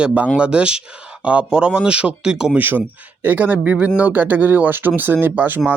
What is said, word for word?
বাংলাদেশ পরমাণু শক্তি কমিশন। এখানে বিভিন্ন ক্যাটাগরি অষ্টম শ্রেণী পাস